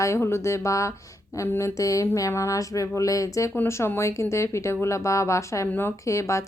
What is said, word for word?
গায়ে হলুদে বা এমনিতে মেহমান আসবে বলে যে কোনো সময় কিন্তু এই পিঠাগুলো বা বাসায় এমনিও খেয়ে বা